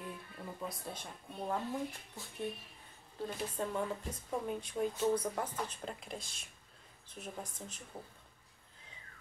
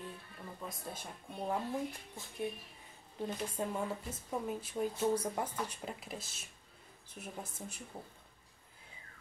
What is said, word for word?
eu não posso deixar acumular muito, porque durante a semana, principalmente, o Heitor usa bastante pra creche. Suja bastante roupa.